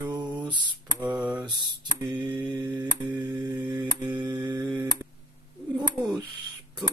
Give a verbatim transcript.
спасти. Господи.